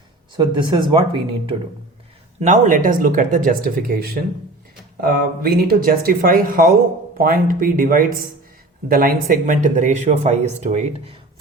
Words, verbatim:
So this is what we need to do. Now let us look at the justification. Uh, we need to justify how point P divides the line segment in the ratio of five is to eight.